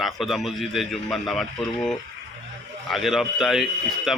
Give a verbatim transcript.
তাকোদা মসজিদে জুম্মার নামাজ পড়ব। আগের হপ্তাহে ইসলাম